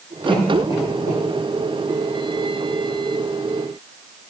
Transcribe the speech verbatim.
(no speech)